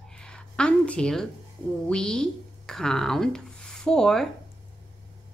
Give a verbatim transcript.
until we count four